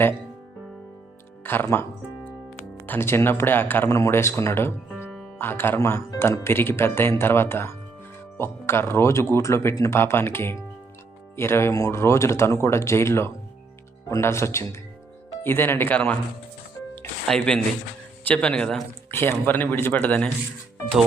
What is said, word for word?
కర్మ. తను చిన్నప్పుడే ఆ కర్మను ముడేసుకున్నాడు. ఆ కర్మ తను పెరిగి పెద్ద అయిన తర్వాత ఒక్క రోజు గూట్లో పెట్టిన పాపానికి ఇరవై మూడు రోజులు తను కూడా జైల్లో ఉండాల్సి వచ్చింది. ఇదేనండి కర్మ. అయిపోయింది, చెప్పాను కదా ఎవరిని విడిచిపెట్టదని. దో